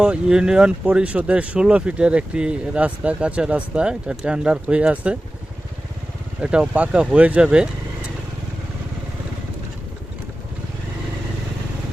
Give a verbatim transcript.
Union পরিষদের ষোলো ফিটের একটি রাস্তা, কাঁচা রাস্তা, এটা টেন্ডার হয়ে আছে, এটাও পাকা হয়ে যাবে।